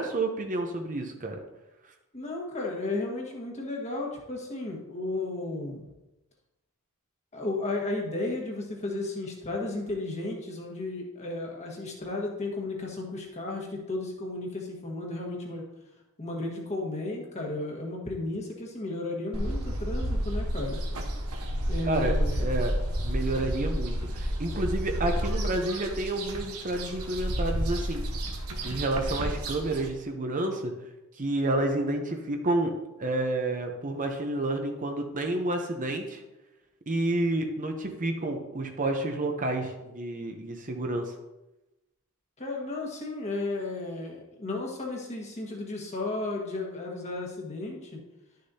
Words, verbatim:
Qual é a sua opinião sobre isso, cara? Não, cara, é realmente muito legal. Tipo assim, o... A, a ideia de você fazer assim, estradas inteligentes, onde é, essa estrada tem comunicação com os carros, que todos se comuniquem se informando, é realmente uma, uma grande colmeia, cara, é uma premissa que assim, melhoraria muito o trânsito, né, cara? Cara, É, é, melhoraria muito. Inclusive, aqui no Brasil já tem algumas estradas implementadas assim, em relação às câmeras de segurança, que elas identificam é, por machine learning quando tem um acidente e notificam os postos locais de, de segurança. cara, não, sim, é, não só nesse sentido de só de avisar acidente,